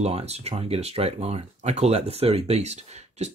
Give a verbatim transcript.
lines to try and get a straight line. I call that the furry beast. Just